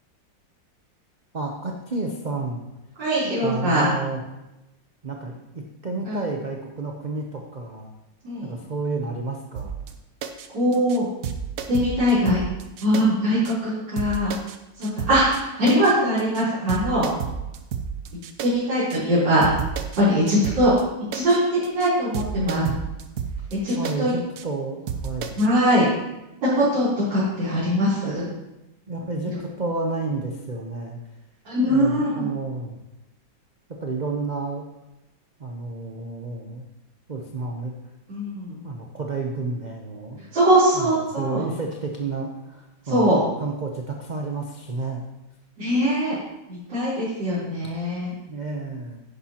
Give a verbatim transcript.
あ、アッキーさん、はい、ヒロあさん。のなんか行ってみたいうん、外国の国とか、なんかうん。そういうのありますか？おお、行ってみたい外、あー外国か。そうか。あ、あります、あります。あの、行ってみたいといえば、やっぱりエジプト、一度行ってみたいと思ってます。エジプト、はい、エジプト、はい。はい。行ったこととかってあります？やっぱりエジプトはないんですよね。あで、あのの、やっぱりいろんな、あの、そうですね、ー、うん。あの古代文明の、そうなんかそうそういう遺そう。跡的な、あのそ観光地たくさんありますしね。う。ねえ、見たいですよね。ええ